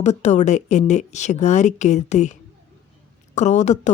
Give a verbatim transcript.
കോപത്തോടെ എന്നെ ശകാരിക്കരുത്, ക്രോധത്തോടെ